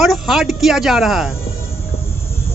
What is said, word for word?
और हार्ड किया जा रहा है।